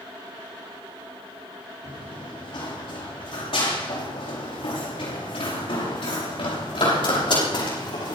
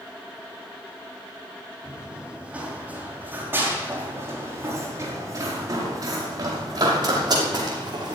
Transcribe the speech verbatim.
(no speech)